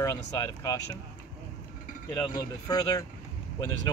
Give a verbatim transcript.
on the side of caution. Get out a little bit further. When there's no